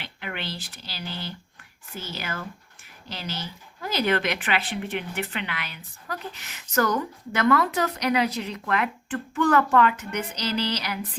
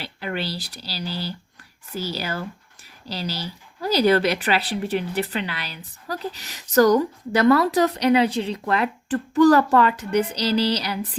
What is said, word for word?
arranged N A C L N A. Okay, there will be attraction between the different ions. Okay, so the amount of energy required to pull apart this N A and C